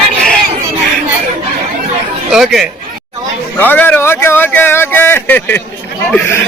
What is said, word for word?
okay రావు గారు okay okay okay